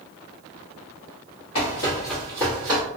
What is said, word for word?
(no speech)